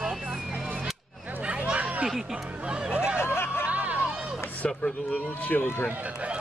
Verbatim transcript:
Suffer the little children.